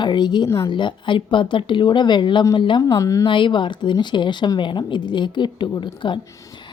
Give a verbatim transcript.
കഴുകി നല്ല അരിപ്പാത്തട്ടിലൂടെ വെള്ളമെല്ലാം നന്നായി വാർത്തതിന് ശേഷം വേണം ഇതിലേക്ക് ഇട്ട് കൊടുക്കാൻ.